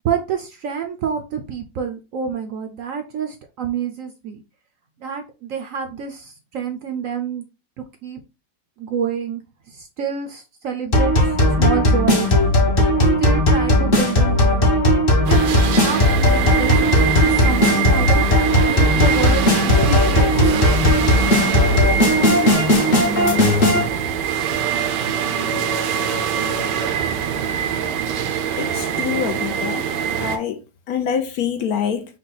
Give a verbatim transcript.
But the strength of the people, oh my god, that just amazes me, that they have this strength in them to keep going, still celebrate small joys, still try to build a life. It's true, Anika. I and I feel like